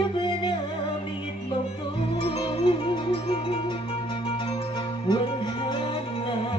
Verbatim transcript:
بنامي مفضوح والهنا